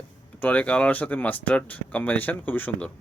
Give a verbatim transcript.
টরে কালারের সাথে মাস্টার্ড কম্বিনেশন খুবই সুন্দর।